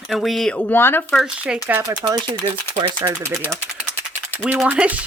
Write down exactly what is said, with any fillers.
And we want to first shake up. I probably should have did this before I started the video. We want to